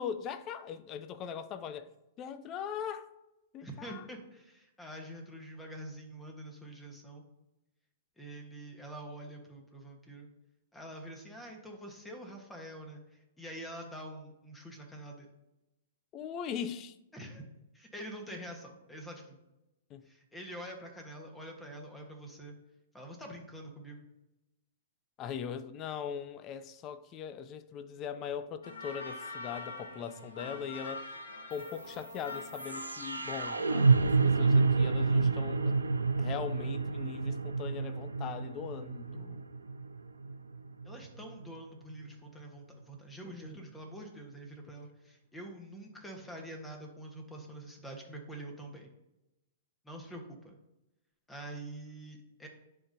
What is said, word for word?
Já, eu ainda tô com o negócio da voz, né? A Gertrude devagarzinho anda na sua direção. Ele, ela olha pro, pro vampiro. Ela vira assim, ah, então você é o Rafael, né? E aí ela dá um, um chute na canela dele. Ui! Ele não tem reação. Ele só, tipo... Ele olha pra canela, olha pra ela, olha pra você. Fala, você tá brincando comigo? Aí eu respondo, não, é só que a Gertrudes é a maior protetora dessa cidade, da população dela, e ela ficou um pouco chateada sabendo que, bom, as pessoas aqui, elas não estão realmente em livre, espontânea vontade, doando. Elas estão doando por livre, espontânea vontade. Gertrudes, pelo amor de Deus, aí vira pra ela. Eu nunca faria nada contra a população dessa cidade que me acolheu tão bem. Não se preocupa. Aí